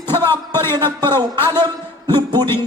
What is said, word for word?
ተባበር የነበረው ዓለም ልቡ